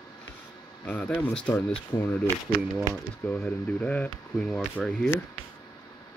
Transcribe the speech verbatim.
Uh, I think I'm going to start in this corner, do a queen walk. Let's go ahead and do that. Queen walk right here.